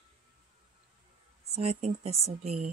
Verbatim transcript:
So I think this will be